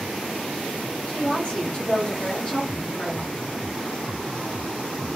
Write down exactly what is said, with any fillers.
She wants you to go to her and talk to her.